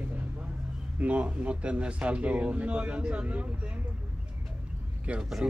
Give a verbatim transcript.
No, no tenés saldo. No, yo saldo no tengo. Quiero, pero